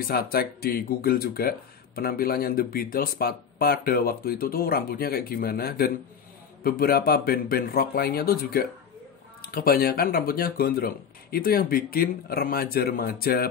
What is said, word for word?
Bisa cek di Google juga penampilannya The Beatles pada waktu itu tuh rambutnya kayak gimana. Dan beberapa band-band rock lainnya tuh juga kebanyakan rambutnya gondrong. Itu yang bikin remaja-remaja